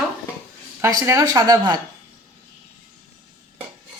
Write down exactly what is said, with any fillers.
ফার্স্টে দেখো সাদা ভাত,